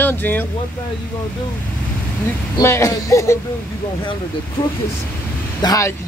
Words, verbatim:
Jim. One thing you gonna do, you, man. One thing you gonna do, you gonna handle the crookest. The high.